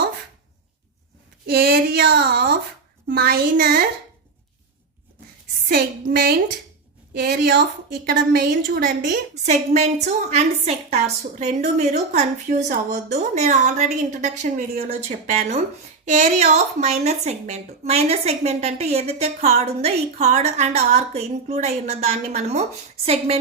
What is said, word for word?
of area of minor segment area of ఇక్కడ main చూడండి segments and sectors రెండు మీరు కన్ఫ్యూజ్ అవ్వద్దు. నేను ఆల్రెడీ ఇంట్రడక్షన్ వీడియోలో చెప్పాను. Area of minor segment minor segment అంటే ఏదైతే కార్డ్ ఉందో ఈ కార్డ్ అండ్ ఆర్క్ ఇన్క్లూడ్ అయి ఉన్న దాన్ని మనము సెగ్మెంట్